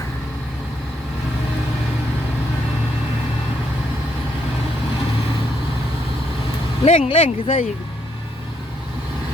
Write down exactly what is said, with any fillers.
เร่งเร่งคือใส่อีก